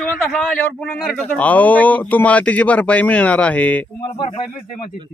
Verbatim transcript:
अहो तुम्हाला त्याची भरपाई मिळणार आहे. तुम्हाला भरपाई मिळते म्हणजे